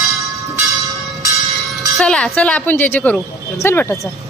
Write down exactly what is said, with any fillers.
चला चला आपण जे जे करू. चल बेटा चल.